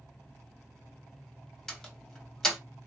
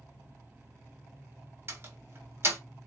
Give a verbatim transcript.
(no speech)